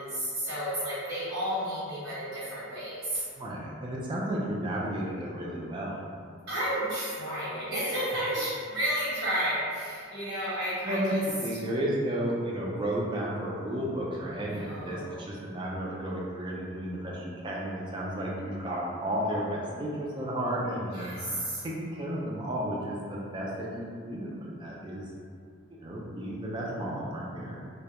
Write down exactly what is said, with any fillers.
So it's like they all need me, but in different ways. Right, and it sounds like you're navigating it really well. I'm trying. I'm tr really trying. You know, I I Well, that's the thing, just there is no, you know, roadmap or rule book for any of this, it's No. just a matter of going through it and doing the best you can, and it sounds like you've got all their best interests at heart, and you're Yes. taking care of them all, which is the best that you can be doing. That is, you know, being the best mom right there.